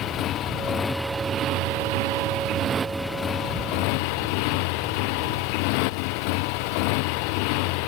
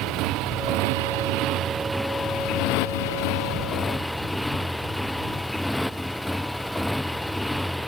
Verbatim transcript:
(no speech)